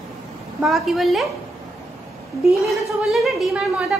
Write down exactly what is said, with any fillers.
বাবা কি বললে? ডিম এনেছো বললে না? ডিম আর ময়দা